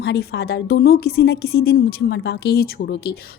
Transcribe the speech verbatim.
तुम्हारी फादर दोनों किसी ना किसी दिन मुझे मरवा के ही छोड़ोगी।